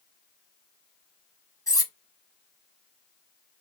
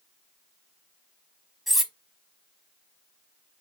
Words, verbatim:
(no speech)